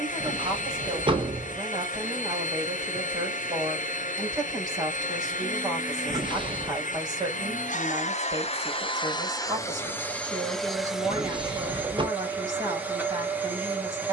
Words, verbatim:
Entered an office building, went up in an elevator to the third floor, and took himself to a suite of offices occupied by certain United States Secret Service officers. He was more natural, more like himself, in fact, than he was